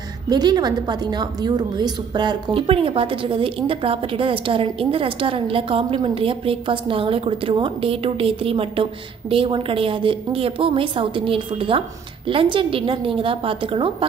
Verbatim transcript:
வெளியில் வந்து பார்த்தீங்கன்னா வியூ ரொம்பவே சூப்பராக இருக்கும். இப்போ நீங்கள் பார்த்துட்டு இருக்கிறது இந்த ப்ராப்பர்ட்டியோட ரெஸ்டாரண்ட். இந்த ரெஸ்டாரண்ட்டில் காம்ப்ளிமெண்ட்ரியாக பிரேக்ஃபாஸ்ட் நாங்களே கொடுத்துருவோம். டே டூ டே த்ரீ மட்டும், டே ஒன் கிடையாது. இங்கே எப்போவுமே சவுத் இந்தியன் ஃபுட்டு தான். லஞ்ச் அண்ட் டின்னர் நீங்கள் தான் பார்த்துக்கணும்.